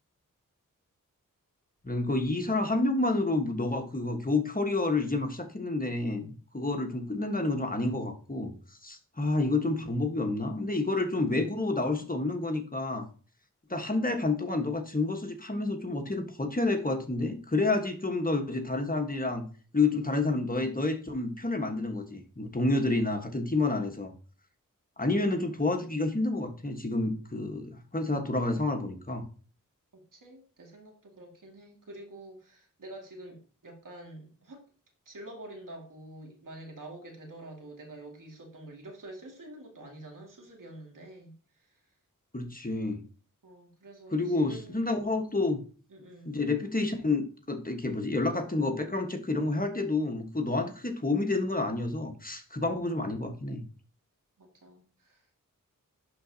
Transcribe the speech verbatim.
그러니까 이 사람 한 명만으로 뭐 너가 그거 겨우 커리어를 이제 막 시작했는데 그거를 좀 끝낸다는 건 좀 아닌 것 같고 아 이거 좀 방법이 없나? 근데 이거를 좀 외부로 나올 수도 없는 거니까 일단 한 달 반 동안 너가 증거 수집하면서 좀 어떻게든 버텨야 될 것 같은데 그래야지 좀 더 이제 다른 사람들이랑 그리고 좀 다른 사람 너의 너의 좀 편을 만드는 거지 뭐 동료들이나 같은 팀원 안에서 아니면은 좀 도와주기가 힘든 것 같아 지금 그 회사 돌아가는 상황을 보니까. 그렇지? 내 생각도 그렇긴 해. 그리고 내가 지금 약간 확 질러버린다고 만약에 나오게 되더라도 내가 여기 있었던 걸 이력서에 쓸 수 있는 것도 아니잖아. 수습이었는데. 그렇지. 어, 그래서 그리고 지금, 쓴다고 하고 또 응, 응. 이제 레퓨테이션 것 이렇게 뭐지 연락 같은 거 백그라운드 체크 이런 거 할 때도 뭐 그거 너한테 크게 도움이 되는 건 아니어서 그 방법은 좀 아닌 것 같긴 해. 맞아.